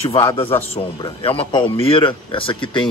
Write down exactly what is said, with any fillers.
cultivadas à sombra. É uma palmeira, essa aqui tem